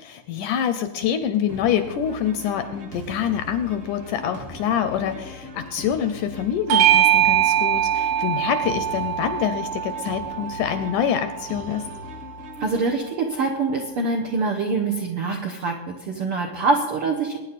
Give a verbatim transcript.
Ja, also Themen wie neue Kuchensorten, vegane Angebote auch klar oder Aktionen für Familien passen ganz gut. Wie merke ich denn, wann der richtige Zeitpunkt für eine neue Aktion ist? Also der richtige Zeitpunkt ist, wenn ein Thema regelmäßig nachgefragt wird, saisonal passt oder sich